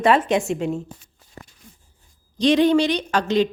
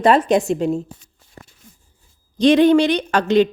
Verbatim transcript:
दाल कैसी बनी। ये रही मेरी अगली